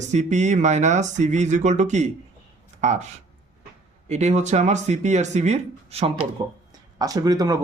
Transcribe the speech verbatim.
CP minus CV is equal to কি আর, এটাই হচ্ছে আমার সিপি আর সিভির সম্পর্ক। আশা করি তোমরা